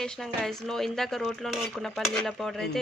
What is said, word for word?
చేసినాం guys. No ఇందాక రోట్లో నూరుకున్న పల్లీల పౌడర్ అయితే